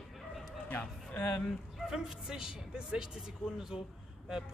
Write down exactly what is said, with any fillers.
Ja, ähm, fünfzig bis sechzig Sekunden so äh,